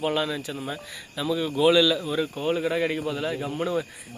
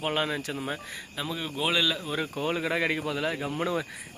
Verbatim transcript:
போடலான்னு நினச்சிருந்தோம். நமக்கு கோல் இல்லை, ஒரு கோல் கூட கிடைக்க போதில்லை. கம்முன்னு